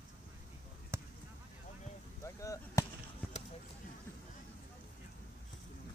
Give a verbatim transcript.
来哥。